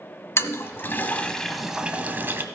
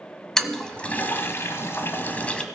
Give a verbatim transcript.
(no speech)